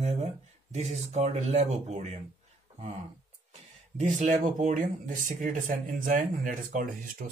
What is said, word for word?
This is called a labopodium. Uh, this labopodium, this secretes an enzyme that is called histosine.